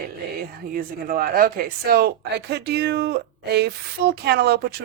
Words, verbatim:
lately, using it a lot. Okay, so I could do a full cantaloupe, which